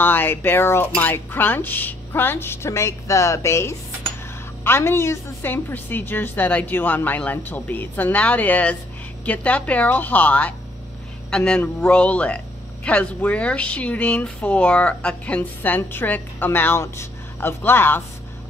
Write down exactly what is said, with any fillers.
my barrel, my crunch, crunch to make the base, I'm going to use the same procedures that I do on my lentil beads, and that is get that barrel hot and then roll it, because we're shooting for a concentric amount of glass